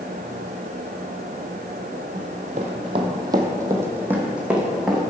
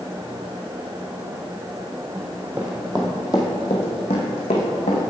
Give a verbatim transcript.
(no speech)